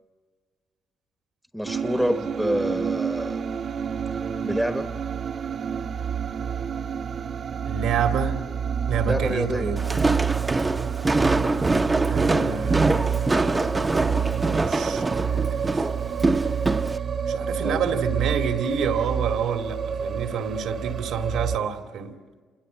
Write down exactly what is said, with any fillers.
مشهورة ب... بلعبة لعبة لعبة لعبة كان ايه رياضية. طيب؟ مش عارف اللعبة اللي في دماغي دي اه ولا اه ولا لا، فاهمني؟ فمش هديك بصراحة، مش عايز اوحد، فاهمني؟